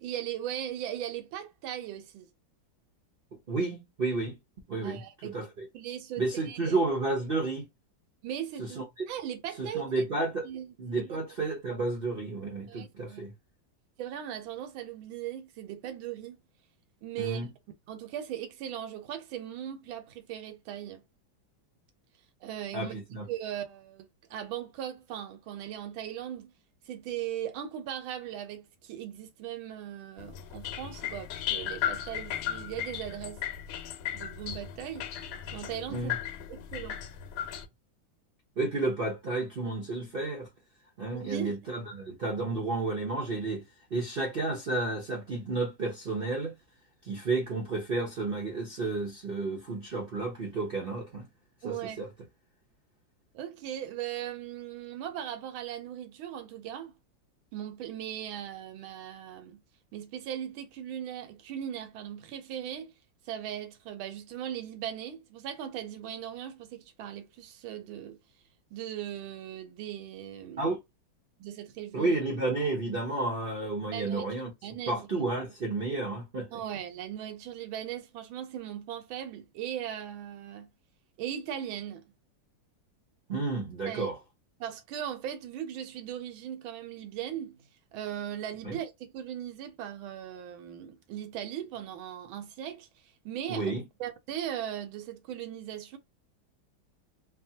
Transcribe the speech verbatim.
Il y a les, ouais, il y a, il y a les pâtes thaï aussi. Oui, oui, oui, oui, oui, Ouais, tout avec à du fait. poulet Mais c'est sauté. toujours à base de riz. Mais c'est Ce tout. sont des, Ah, les pâtes ce thaï, sont des c'est pâtes, des c'est pas. pâtes faites à base de riz, oui, oui, tout Ouais, c'est à vrai. fait. C'est vrai, on a tendance à l'oublier que c'est des pâtes de riz. Mais Mhm. en tout cas, c'est excellent. Je crois que c'est mon plat préféré de Thaï. Euh, et on Ah, m'a dit que, putain. euh, à Bangkok, enfin, quand on allait en Thaïlande, c'était incomparable avec ce qui existe même euh, en France, quoi. Parce que les pâtes thaï ici, il y a des adresses de bons pâtes thaï. Mais en Thaïlande, c'est Mhm. excellent. Oui, puis le pad thaï, tout le monde sait le faire, hein. Il y a Oui, des tas de- des tas d'endroits où aller manger et, les- et chacun a sa, sa petite note personnelle qui fait qu'on préfère ce, maga- ce, ce food shop-là plutôt qu'un autre, hein. Ça, c'est ouais. certain. Ok, bah, hum, moi par rapport à la nourriture en tout cas, mon, pl- mes, euh, ma- mes spécialités culinaires, culinaires pardon, préférées, ça va être bah, justement les Libanais. C'est pour ça que quand tu as dit Moyen-Orient, je pensais que tu parlais plus euh, de, de, des, Ah oui, de cette région. oui, les Libanais, évidemment, hein, au La nourriture Moyen-Orient, ils sont libanaise, partout, ouais. hein, c'est le meilleur, hein. Ouais, la nourriture libanaise, franchement, c'est mon point faible. Et, euh, et italienne. Hmm, Ouais. d'accord. Parce que, en fait, vu que je suis d'origine quand même libyenne, euh, la Libye a Oui, été colonisée par euh, l'Italie pendant un, un siècle, mais on oui. a gardé euh, de cette colonisation